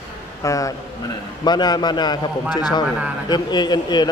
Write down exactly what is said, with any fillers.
มานามานาครับผมชื่อช่อง M A N A